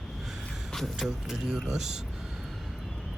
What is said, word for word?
এটা radio loss.